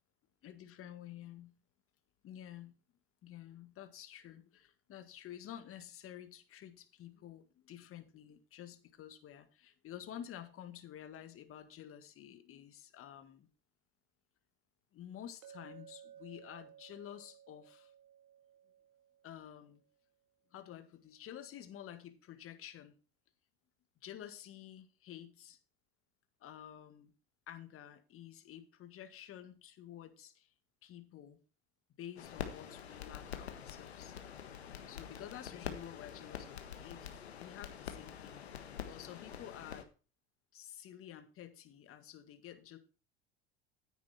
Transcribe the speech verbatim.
A different way, yeah. Yeah, yeah, that's true. That's true. It's not necessary to treat people differently just because we're because one thing I've come to realize about jealousy is um most times we are jealous of um how do I put this? Jealousy is more like a projection. Jealousy, hate, um, anger is a projection towards people based on what we have ourselves. So because that's usually what we're jealous of, if we have the same thing, but some people are silly and petty, and so they get just